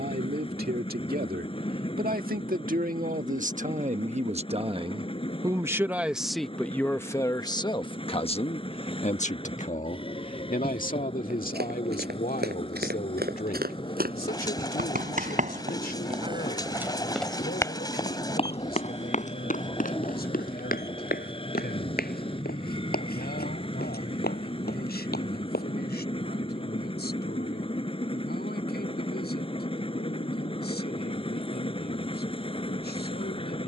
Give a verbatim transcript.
I lived here together, but I think that during all this time he was dying. Whom should I seek but your fair self, cousin? Answered Tikal, and I saw that his eye was wild as though with drink. Such a wound was richly earned.